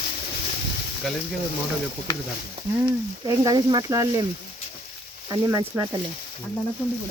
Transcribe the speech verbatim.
ఏం కలిసి మాట్లాడలేము, అన్ని మంచి మాటలే. అట్లా అనుకుంటే